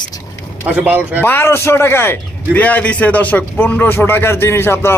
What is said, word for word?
বারোশো টাকায় দেয়া দিছে দর্শক। পনেরোশো টাকার জিনিস আপনারা